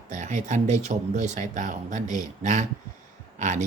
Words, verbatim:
แต่ให้ท่านได้ชมด้วยสายตาของท่านเองนะอ่า